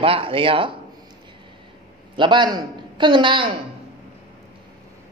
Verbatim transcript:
Pak dia. Laban kengenang